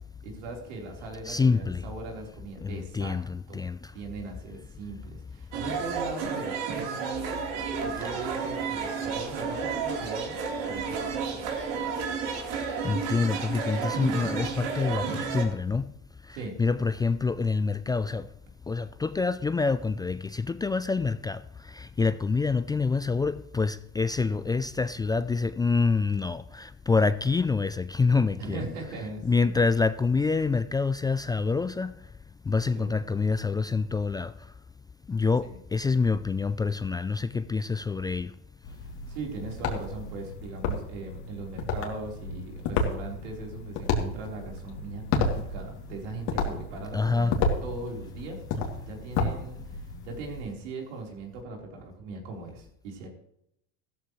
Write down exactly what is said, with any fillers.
Y tú sabes que la sal es la simple. Que da sabor a las comidas. Entiendo, exacto, entiendo. Tienden a ser simples. Entiendo, porque entonces es parte de la costumbre, ¿no? Sí. Mira, por ejemplo, en el mercado, o sea, o sea, tú te das, yo me he dado cuenta de que si tú te vas al mercado y la comida no tiene buen sabor, pues ese, esta ciudad dice, mmm, no, por aquí no es, aquí no me quiero. Mientras la comida en el mercado sea sabrosa, vas a encontrar comida sabrosa en todo lado. Yo, esa es mi opinión personal, no sé qué piensas sobre ello. Sí, tienes toda la razón, pues, digamos, eh, en los mercados y restaurantes, eso, pues, se encuentra la gastronomía típica de esa gente que prepara la comida todos los días, ya tienen, ya tienen en sí el conocimiento para preparar la comida como es, y si hay